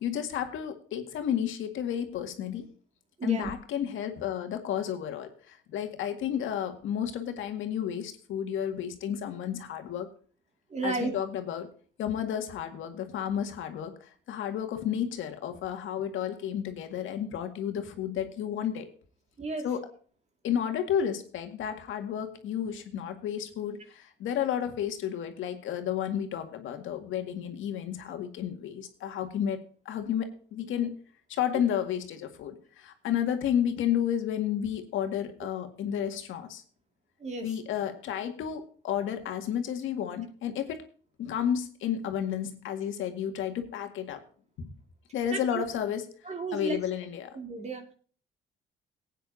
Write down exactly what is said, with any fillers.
You just have to take some initiative very personally, and Yeah. that can help uh, the cause overall. Like, I think uh, most of the time when you waste food, you're wasting someone's hard work. As we Right. talked about, your mother's hard work, the farmer's hard work, the hard work of nature, of uh, how it all came together and brought you the food that you wanted. Yes. So in order to respect that hard work, you should not waste food. There are a lot of ways to do it, like uh, the one we talked about, the wedding and events, how we can waste uh, how can we how can we, we can shorten the wastage of food. Another thing we can do is when we order uh, in the restaurants, Yes. we uh, try to order as much as we want, and if it comes in abundance, as you said, you try to pack it up. There is a lot And of service someone who's less available in India. good, yeah.